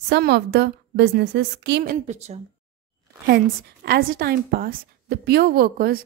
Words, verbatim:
some of the businesses came in picture. Hence, as the time passed, the peer workers